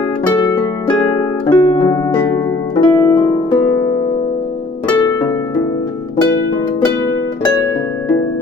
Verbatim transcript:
(no speech)